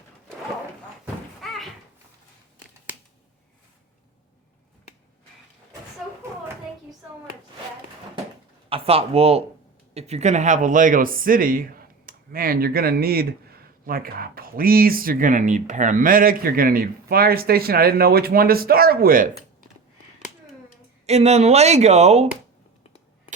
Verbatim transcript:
So cool. Thank you so much, Dad. I thought, well, if you're going to have a Lego city, man, you're going to need like a police, you're going to need paramedic, you're going to need fire station. I didn't know which one to start with. Hmm. And then Lego